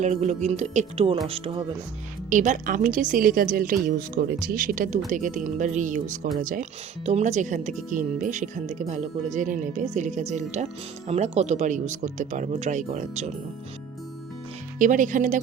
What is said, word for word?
কালারগুলো কিন্তু একটুও নষ্ট হবে না। এবার আমি যে সিলিকা জেলটা ইউজ করেছি সেটা দু থেকে তিনবার রিইউজ করা যায়। তোমরা যেখান থেকে কিনবে সেখান থেকে ভালো করে জেনে নেবে সিলিকা জেলটা আমরা কতবার ইউজ করতে পারবো ড্রাই করার জন্য। এবার এখানে দেখো